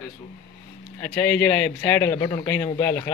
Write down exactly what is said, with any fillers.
अच्छा ये जेड़ा साइड वाला बटन कहीं ना मोबाइल